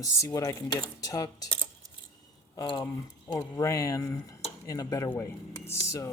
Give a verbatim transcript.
Let's see what I can get tucked um, or ran in a better way. So